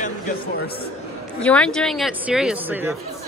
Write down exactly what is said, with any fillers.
And gets worse. You aren't doing it seriously though.